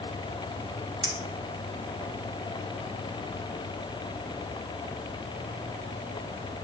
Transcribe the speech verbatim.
(no speech)